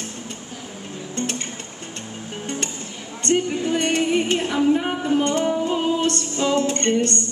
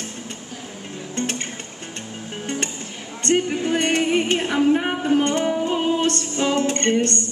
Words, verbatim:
Typically, I'm not the most focused